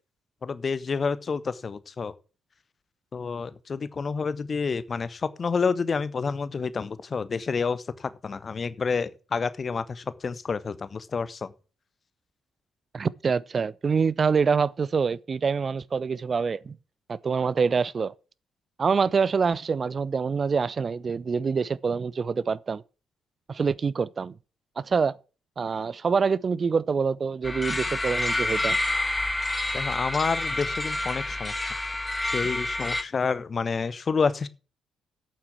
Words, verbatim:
ধরো দেশ যেভাবে চলতেছে বুঝছো, তো যদি কোনোভাবে যদি মানে স্বপ্ন হলেও যদি আমি প্রধানমন্ত্রী হইতাম বুঝছো, দেশের এই অবস্থা থাকতো না। আমি একবারে আগা থেকে মাথা সব চেঞ্জ করে ফেলতাম, বুঝতে পারছো? আচ্ছা আচ্ছা, তুমি তাহলে এটা ভাবতেছো এই ফ্রি টাইমে মানুষ কত কিছু পাবে, আর তোমার মাথায় এটা আসলো? আমার মাথায় আসলে আসছে মাঝে মধ্যে, এমন না যে আসে নাই, যে যদি দেশের প্রধানমন্ত্রী হতে পারতাম আসলে কি করতাম। আচ্ছা, আহ সবার আগে তুমি কি করতে বলো তো যদি দেশের প্রধানমন্ত্রী হইতা? দেখো আমার দেশে কিন্তু অনেক সমস্যা, সেই সমস্যার মানে শুরু আছে